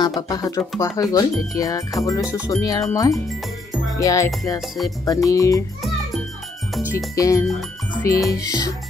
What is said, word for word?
পাপাহঁতৰ খোৱা হৈ গ'ল এতিয়া খাব লৈছোঁ সোণী আৰু মই ইয়াৰ এইফালে আছে পনীৰ চিকেন ফিছ